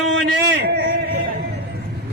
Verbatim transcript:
ને